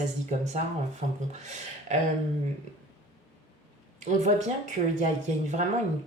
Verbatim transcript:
ça se dit comme ça, enfin bon. Euh, on voit bien qu'il y a, il y a une, vraiment une